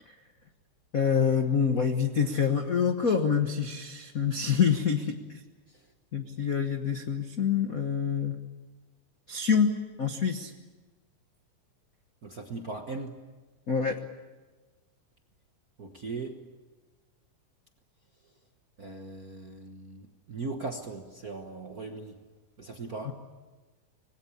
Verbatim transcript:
Euh, bon, on va éviter de faire un E encore, même si, je- même si, même s'il y a, il y a des solutions. Euh, Sion, en Suisse. Donc ça finit par un M. Ouais. Ok. Euh, Newcastle, c'est en Royaume-Uni. Ça finit par un.